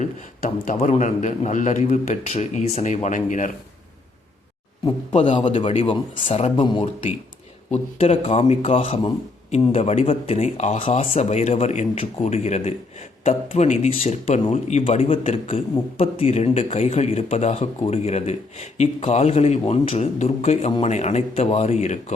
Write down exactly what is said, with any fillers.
தம் தவறுணர்ந்து நல்லறிவு பெற்று ஈசனை வணங்கினர். முப்பதாவது வடிவம் சரபமூர்த்தி. உத்தர காமிகாகமம் இந்த வடிவத்தினை ஆகாச பைரவர் என்று கூறுகிறது. தத்துவநிதி சிற்ப நூல் இவ்வடிவத்திற்கு முப்பத்தி இரண்டு கைகள் இருப்பதாக கூறுகிறது. இக்கால்களில் ஒன்று துர்க்கை அம்மனை அணைத்தவாறு இருக்கும்.